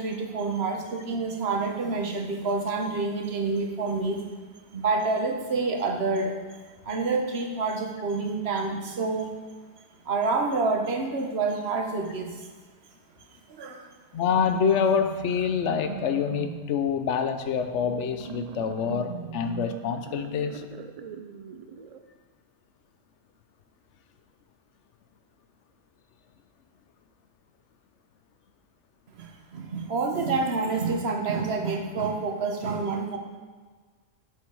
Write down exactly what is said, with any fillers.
three to four hours. Cooking is harder to measure because I'm doing it anyway for meals. But uh, let's say other another three hours of coding time. So around uh, ten to twelve hours, I guess. Uh, do you ever feel like uh, you need to balance your hobbies with the work and responsibilities? All the time, honestly, sometimes I get so focused on one